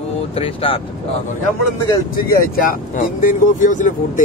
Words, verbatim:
Two, three start. Indian coffee house food.